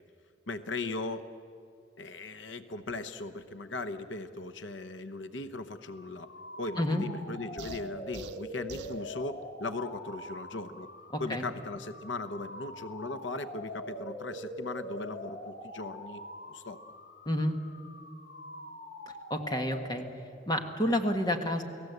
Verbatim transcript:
Mentre io è complesso perché magari, ripeto, c'è il lunedì che non faccio nulla, poi martedì, Mh-mh. mercoledì, giovedì, venerdì, weekend incluso, lavoro quattordici ore al giorno. Poi mi Okay. capita la settimana dove non c'ho nulla da fare e poi mi capitano tre settimane dove lavoro tutti i giorni non stop. Mh-mh. Okay, okay. Ma tu lavori da cas